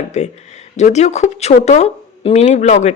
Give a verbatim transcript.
যদিও খুব ছোট মিনি ব্লগ